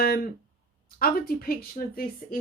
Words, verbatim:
Um, other depiction of this is